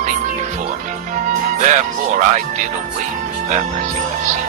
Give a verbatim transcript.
think before me. Therefore I did away with them, as you have seen